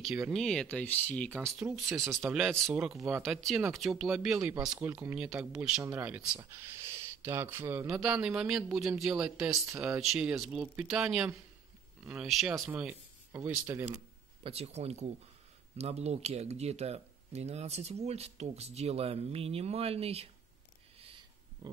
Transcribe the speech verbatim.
Вернее, этой всей конструкции составляет сорок ватт. Оттенок тепло-белый, поскольку мне так больше нравится. Так, на данный момент будем делать тест через блок питания. Сейчас мы выставим потихоньку на блоке где-то двенадцать вольт. Ток сделаем минимальный.